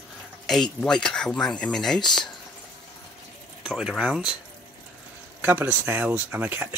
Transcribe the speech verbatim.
eight white cloud mountain minnows dotted around, a couple of snails, and I kept